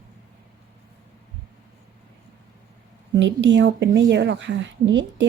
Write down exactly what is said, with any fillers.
นิดเดียวเป็นไม่เยอะหรอกค่ะนิดเดียว